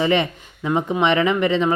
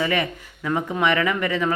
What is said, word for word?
അല്ലേ? നമുക്ക് മരണം വരെ നമ്മൾ